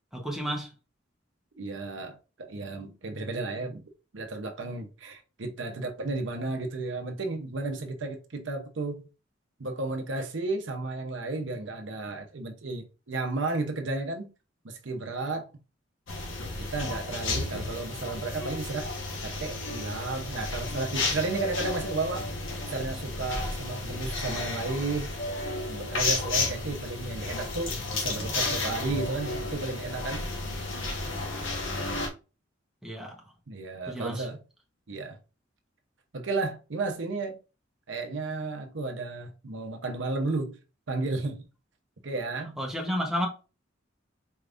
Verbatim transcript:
Aku sih Mas, Ya, ya kayak beda-beda lah ya. Latar belakang kita itu dapatnya di mana gitu ya. Yang penting gimana bisa kita kita tuh berkomunikasi sama yang lain biar nggak ada eh, nyaman gitu kerjanya kan. Meski berat, kita nggak terlalu kalau kalau misalnya mereka paling istirahat capek bilang. Nah kalau misalnya pikiran ini kadang-kadang masih ke bawah, misalnya suka sama jenis sama yang lain, kayak saya kayak itu paling yang enak tuh bisa berbuka setiap hari gitu kan, itu paling enak kan. ya Iya, itu sih kalau Mas. misal, iya. Oke lah, ini Mas, ini kayaknya aku ada mau makan malam dulu, panggil. Oke ya. Oh siap siap Mas, selamat.